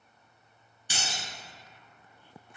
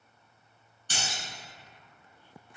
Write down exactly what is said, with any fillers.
(no speech)